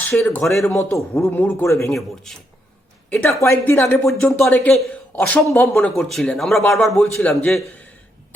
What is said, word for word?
তাসের ঘরের মতো হুড়মুড় করে ভেঙে পড়ছে। এটা কয়েকদিন আগে পর্যন্ত অনেকে অসম্ভব মনে করছিলেন। আমরা বারবার বলছিলাম যে